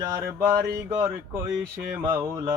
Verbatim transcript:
যার বাড়ি ঘর কই সে মাওলা।